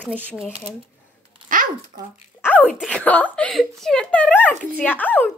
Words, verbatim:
tchnę śmiechem. Autko. Autko! Świetna reakcja, autko.